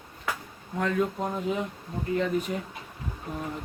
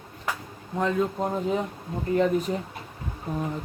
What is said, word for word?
માલ જોખવાનો છે, મોટી યાદી છે.